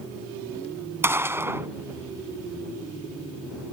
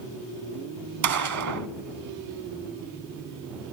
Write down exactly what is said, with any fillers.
(no speech)